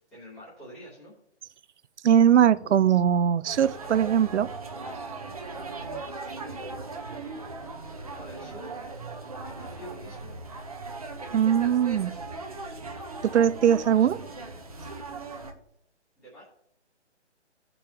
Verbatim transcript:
En el mar podrías, ¿no? En el mar, como surf, por ejemplo. Joder, surf, paracaidismo. Mm. ¿Tú practicas alguno? ¿De mar?